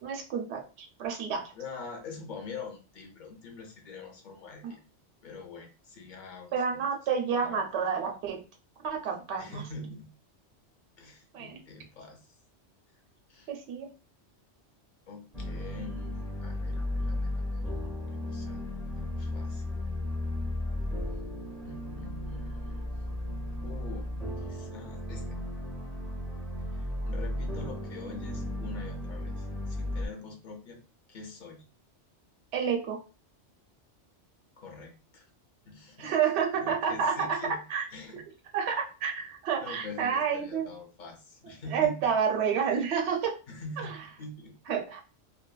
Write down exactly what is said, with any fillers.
No es culpa tuya. Prosigamos. Nah, eso para mí era un timbre. Un timbre sí tiene más forma de ti. Pero bueno, sigamos. Pero no te llama toda la gente. Una campana. Bueno. ¿Qué pasa? Pues sigue. Ok. A ver, a ver, a ver, a ver. Que no sea tan fácil. Uh, quizás este. Repito lo que oyes una y otra vez, sin tener voz propia. ¿Qué soy? El eco. Correcto. No, ay, no tan fácil. Estaba regalado.